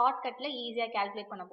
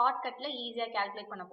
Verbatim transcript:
ஷார்ட்கட்டில் ஈஸியாக கால்குலேட் பண்ண